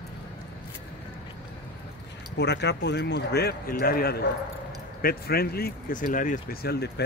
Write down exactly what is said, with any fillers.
Por acá podemos ver el área de Pet Friendly, que es el área especial de pet.